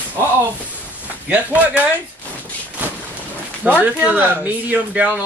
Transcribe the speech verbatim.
Uh-oh. Guess what, guys? So this is a medium down